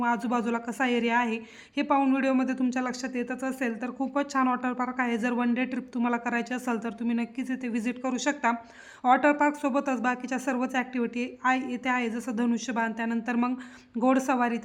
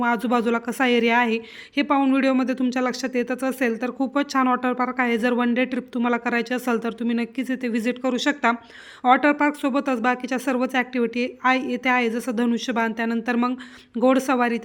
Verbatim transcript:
आजूबाजूला कसा एरिया आहे हे पाहून व्हिडिओमध्ये तुमच्या लक्षात येतच असेल. तर खूपच छान वॉटर पार्क आहे. जर वन डे ट्रिप तुम्हाला करायची असेल तर तुम्ही नक्कीच इथे व्हिजिट करू शकता. वॉटर पार्कसोबतच बाकीच्या सर्वच ॲक्टिव्हिटी आहे इथे आहे, जसं धनुष्यबाण, त्यानंतर मग घोडसवारी,